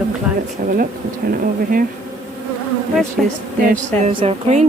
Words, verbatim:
Let's have a look and turn it over here. There she is. There's, there's our queen.